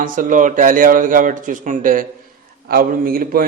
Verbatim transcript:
ఆన్సర్లో Tally అవ్వలేదు కాబట్టి చూసుకుంటే అప్పుడు మిగిలిపోయిన